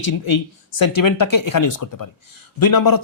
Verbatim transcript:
এই সেন্টিমেন্টটাকে এখানে ইউজ করতে পারি। দুই নাম্বার